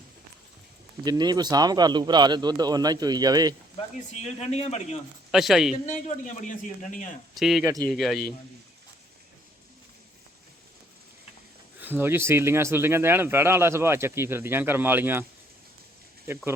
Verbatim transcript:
ਜਿੰਨੀ ਕੋਈ ਸਾਂਭ ਕਰ ਲੂ ਭਰਾ ਦੇ ਦੁੱਧ ਉਹਨਾਂ ਹੀ ਚੋਈ ਜਾਵੇ। ਬਾਕੀ ਸੀਲ ਠੰਡੀਆਂ ਬੜੀਆਂ। ਅੱਛਾ ਜੀ, ਤਿੰਨੇ ਝੋਟੀਆਂ ਬੜੀਆਂ ਸੀਲ ਠੰਡੀਆਂ। ਠੀਕ ਹੈ ਠੀਕ ਹੈ ਜੀ। ਲਓ ਜੀ, ਸੀਲੀਆਂ ਸੂਲੀਆਂ ਦੇਣ ਵਹਿੜਾਂ ਵਾਲਾ ਸੁਭਾਅ ਚੱਕੀ ਫਿਰਦੀਆਂ ਕਰਮ ਵਾਲੀਆਂ।